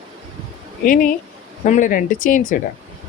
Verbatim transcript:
ഇനി നമ്മൾ രണ്ട് ചെയിൻസ് ഇടാം.